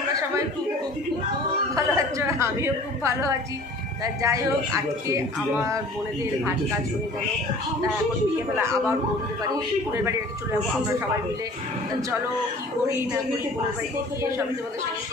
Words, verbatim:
তোমরা সবাই খুব খুব খুব ভালো আছো, আমিও খুব ভালো আছি। তা যাই হোক, আজকে আমার বোনেদের হাট কাজ হয়ে গেল। তা এখন বিকেলবেলা আবার বোনদের বাড়ি বোনের বাড়ি চলে যাবো আমরা সবাই মিলে। তা চলো কী করি না করি বোনের বাড়িতে গিয়ে সব তোমাদের সঙ্গে